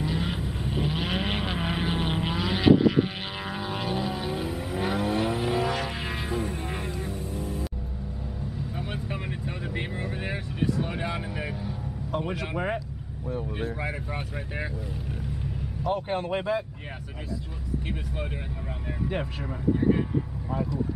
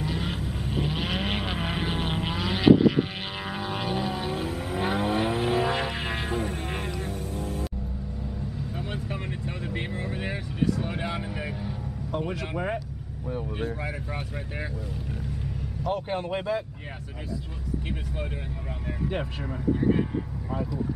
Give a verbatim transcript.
Someone's coming to tow the Beamer over there, so just slow down in the... Oh, which, where at? Way over just there. Right across right there. Oh, okay, on the way back? Yeah, so just keep it slow during around there. Yeah, for sure, man. You're good. All right, cool.